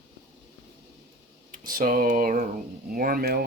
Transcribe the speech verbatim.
So, Warmill